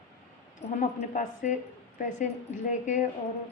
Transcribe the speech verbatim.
तो हम अपने पास से पैसे लेके और